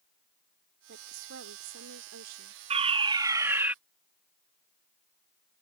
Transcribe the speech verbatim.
like the swell of summer's ocean.